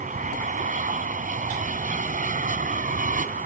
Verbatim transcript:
(no speech)